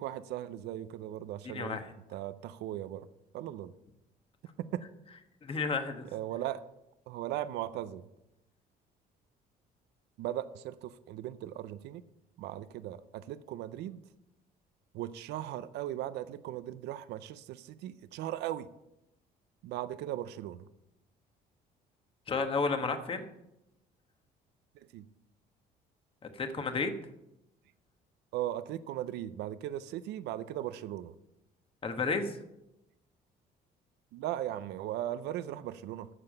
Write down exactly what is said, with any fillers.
واحد سهل زيه كده برضه عشان اديني ايه واحد. انت انت اخويا برضه. لا لا لا. اديني واحد بس. هو لا هو لاعب معتزل. بدأ مسيرته في اندبنت الارجنتيني، بعد كده اتلتيكو مدريد، واتشهر قوي بعد اتلتيكو مدريد راح مانشستر سيتي، اتشهر قوي. بعد كده برشلونة. الشهر يلا. الاول لما راح فين؟ سيتي. اتلتيكو مدريد. اه اتلتيكو مدريد بعد كده السيتي بعد كده برشلونة. الفاريز. لا يا عمي، هو الفاريز راح برشلونة؟